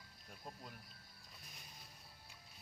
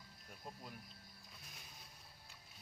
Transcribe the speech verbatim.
เกิดพบบุญ